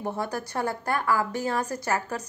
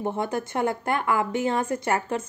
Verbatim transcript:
बहुत अच्छा लगता है। आप भी यहाँ से चेक कर